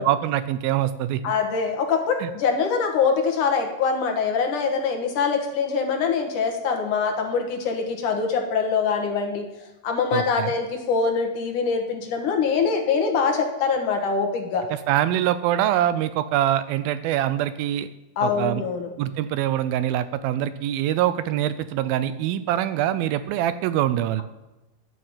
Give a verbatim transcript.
పాపం నాకింకేం వస్తది. అదే. ఒకప్పుడు జనరల్‌గా నాకు ఓపిక చాలా ఎక్కువనమాట. ఎవరైనా ఏదైనా ఎన్ని సార్లు ఎక్స్‌ప్లెయిన్ చేయమన్నా నేను చేస్తాను. మా తమ్ముడికి, చెల్లికి చదువు చెప్పడంలో గానివ్వండి, అమ్మమ్మ, ఓకే. తాతయ్యలకి ఫోను, టీవీ నేర్పించడంలో నేనే నేనే బా చెప్తాననమాట ఓపికగా. అంటే ఫ్యామిలీలో కూడా మీకొక ఏంటంటే అందరికీ ఒక అవునవును. గుర్తింపునివ్వడం గాని, లేకపోతే అందరికీ ఏదో ఒకటి నేర్పించడం గాని, ఈ పరంగా మీరెప్పుడు యాక్టివ్‌గా ఉండేవాళ్ళు.